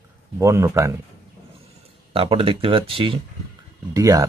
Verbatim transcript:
বন্যপ্রাণী। তারপরে দেখতে পাচ্ছি ডিয়ার,